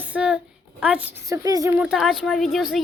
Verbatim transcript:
aç sürpriz yumurta açma videosu